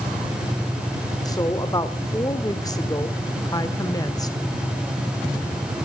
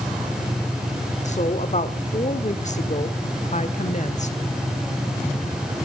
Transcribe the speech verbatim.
So about four weeks ago, I commenced.